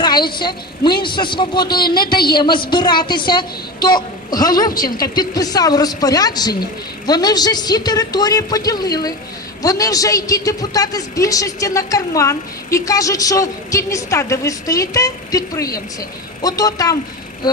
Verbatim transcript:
Ми їм зі Свободою не даємо збиратися, то Голубченко підписав розпорядження, вони вже всі території поділили. Вони вже і ті депутати з більшості на карман і кажуть, що ті міста, де ви стоїте, підприємці, ото там